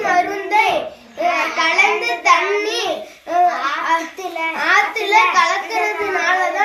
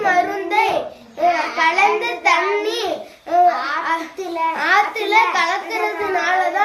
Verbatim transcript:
மருந்தை கலந்து தண்ணி ஆத்துல ஆத்துல கலக்கிறதுனாலதான்